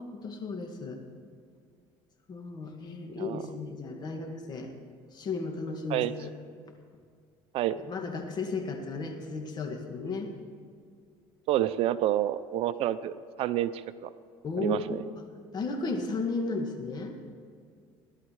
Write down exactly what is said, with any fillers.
ほんとそうです。そう、ええ、いいですね、じゃあ、大学生、趣味も楽しみはい。つつ。はい。まだ学生生活はね、続きそうですもんね。そうですね。あと、おそらくさんねん近くはありますね。おお、あ、大学院でさんねんなんですね。